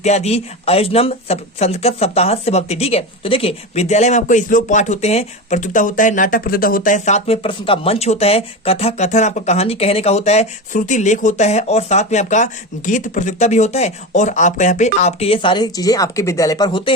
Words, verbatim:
इत्यादि आयोजनम संस्कृत सप्ताह से भवति। ठीक है, तो देखिए विद्यालय में आपको श्लोक पाठ होते हैं, प्रतियोगिता होता है, नाटक प्रतियोगिता होता है, साथ में प्रश्न का मंच होता है, कथा कथन आपका कहानी कहने का होता है, श्रुति लेख होता है और साथ में आपका गीत प्रतियोगिता भी होता है और आपका यहाँ पे आपके ये सारी चीजें आपके विद्यालय पर होते हैं।